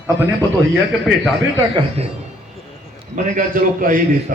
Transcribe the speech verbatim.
अपने पतोहिया के बेटा बेटा कहते। मैंने कहा चलो कह ही देता।